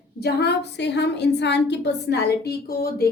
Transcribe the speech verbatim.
जहाँ से हम इंसान की पर्सनालिटी को देख